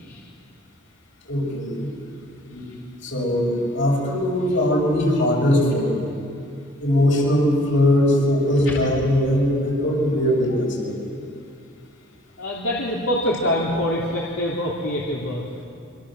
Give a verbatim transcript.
Okay. So afternoons are the hardest for me. Emotional floods, focus dying, and I don't know where with myself. Uh, that is a perfect time for reflective or creative work.